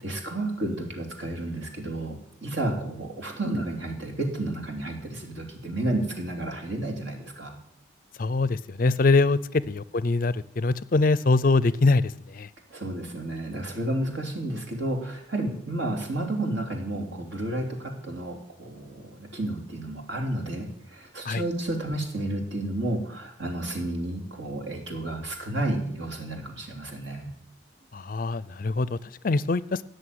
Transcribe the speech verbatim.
デスクワークの時は使えるんですけど、いざこうお布団の中に入ったり、ベッドの中に入ったりする時って眼鏡つけながら入れないじゃないですか。そうですよね。それをつけて横になるっていうのはちょっとね、想像できないですね。そうですよね。だからそれが難しいんですけど、やはり今スマートフォンの中にもこうブルーライトカットのこう機能っていうのもあるので、そはい。ちらを一度試してみるっていうのも、あの睡眠にこう影響が少ない要素になるかもしれませんね。ああ、なるほど。確かにそういった